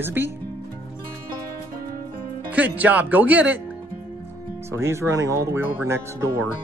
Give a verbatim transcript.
Frisbee? Good job, go get it. So he's running all the way over next door